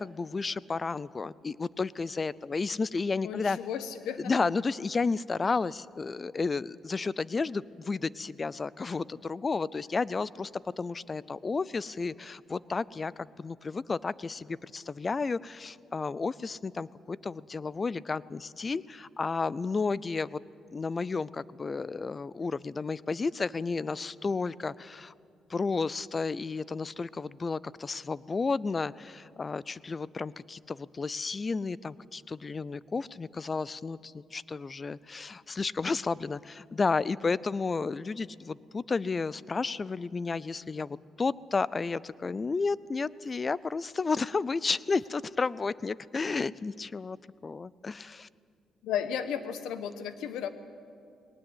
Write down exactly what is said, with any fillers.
как бы выше по рангу. И вот только из-за этого. И в смысле, я О, никогда ничего себе. да, ну, то есть я не старалась, э, э, за счет одежды выдать себя за кого-то другого. То есть я одевалась просто потому, что это офис, и вот так я как бы, ну, привыкла, так я себе представляю, а, офисный там какой-то вот деловой элегантный стиль. А многие вот на моем как бы, э, уровне, на моих позициях, они настолько просто, и это настолько вот было как-то свободно, а, чуть ли вот прям какие-то вот лосины, там какие-то удлиненные кофты. Мне казалось, ну, это что уже слишком расслаблено. Да, и поэтому люди ч вот путали, спрашивали меня, если я вот тот-то, а я такая: "Нет, нет, я просто вот обычный тут работник". Ничего такого. Да, я я просто работаю, как и вы раб